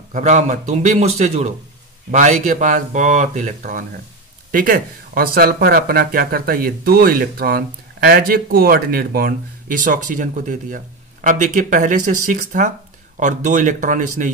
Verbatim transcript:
घबराओ मत, तुम भी मुझसे जुड़ो। भाई के पास बहुत इलेक्ट्रॉन है, ठीक है। और सल्फर अपना क्या करता है, ये दो electron as a coordinate bond इस ऑक्सीजन को दे दिया। अब देखिए पहले से सिक्स था और दो इलेक्ट्रॉन इसने